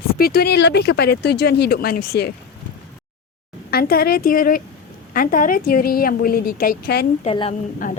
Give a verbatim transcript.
Spiritu ni lebih kepada tujuan hidup manusia. Antara teori antara teori yang boleh dikaitkan dalam uh,